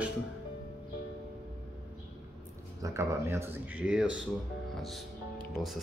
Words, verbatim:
Os acabamentos em gesso, as louças